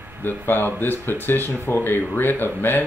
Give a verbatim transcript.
that filed this petition for a writ of mandamus